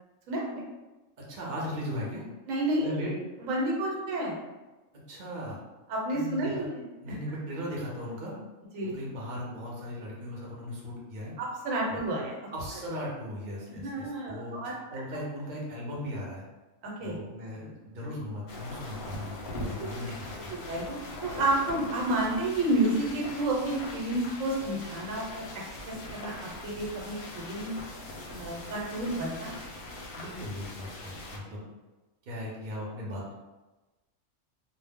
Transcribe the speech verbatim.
सुना है आपने? अच्छा, आज रिलीज़ हुआ है क्या? नहीं, नहीं, इतना लेट? वन वीक हो चुका है। अच्छा, आपने सुना नहीं नहीं है? नहीं मैं ट्रेलर देखा था उनका, वो जी। कहीं बाहर बहुत सारी लड़कियों के साथ उन्होंने शूट किया है। अप्सरा अ, टू आया, अप्सरा to. Apsara to yes, yes, yes हाँ, वो बहुत उनका एक उनका एक एल्बम भी आ रहा है, ओके। तो मैं ज़रूर सुनूँगा, काफ़ी सुनना पसंद है मुझे, बिल्कुल नहीं सुना। ठीक है। तो आपको आप मानते हैं कि म्यूज़िक के थ्रू अपनी फीलिंग्स को समझाना और एक्सप्रेस करना आपके लिए कभी फीलिंग अ, का टूल बनता है? बिल्कुल, बिल्कुल ऑफ़ कोर्स मतलब क्या है कि आप अपनी बात